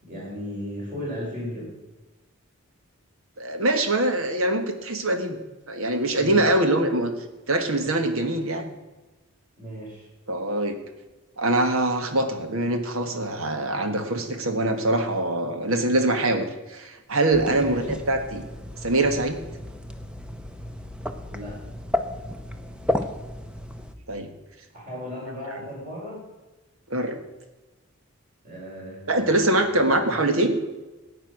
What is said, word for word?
يعني فوق الألفين كده. ماشي، ما يعني ممكن تحسه قديم، يعني مش قديمه قوي، اللي هو ما قلتلكش من الزمن الجميل يعني. ماشي. طيب انا هخبطك بما ان انت خلاص عندك فرصه تكسب، وانا بصراحه لازم لازم احاول. هل انا المغنيه بتاعتي سميرة سعيد؟ لا. طيب احاول انا بقى اخر مرة. جرب. آه. لا انت لسه معاك معاك محاولتين.